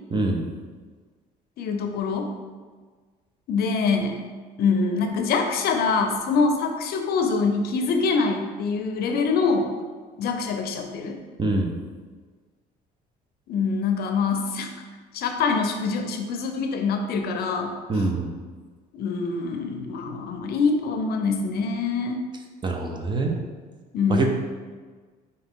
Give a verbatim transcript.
うん。ていうところ。で、うん、なんか弱者がその搾取構造に気づけないっていうレベルの弱者が来ちゃってる。うん。うん、なんかまあ、社会の縮図、縮図みたいになってるから、うん。うん、まあ、あんまりいいとは思わないですね。なるほどね。まあ、けうん。